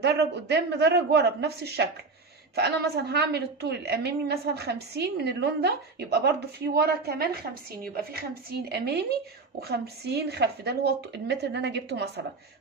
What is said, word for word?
مدرج قدام مدرج ورا بنفس الشكل. فانا مثلا هعمل الطول الامامي مثلا خمسين من اللون ده، يبقى برضو في ورا كمان خمسين، يبقى في خمسين امامي وخمسين خلفي. ده اللي هو المتر اللي انا جبته مثلا.